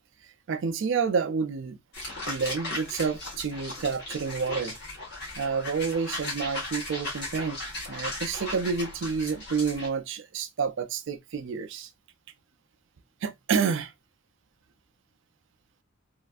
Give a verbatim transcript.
I can see how that would l- lend itself to capturing water. I've always admired people who can paint. My artistic abilities pretty much stop at stick figures.